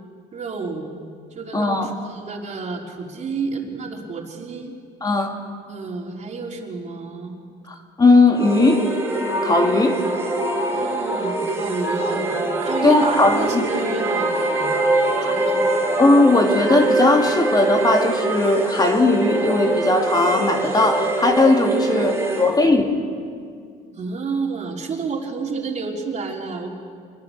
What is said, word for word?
肉，就刚刚我说嗯的那个土鸡，呃那个火鸡，嗯呃，还有什么？嗯，鱼，烤鱼，哦，烤鱼，烤对啊，鱼的话，烤鱼行。哪里的鱼好呢？嗯，我觉得比较适合的话就是海鲈鱼，因为比较常买得到。还有一种就是罗非鱼。啊，说的我口水都流出来了，我